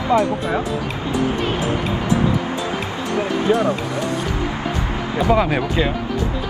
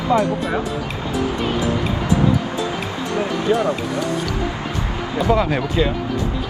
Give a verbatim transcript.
한번 해볼까요? 이번에 기아라고 해요. 아빠가 한번 해볼게요.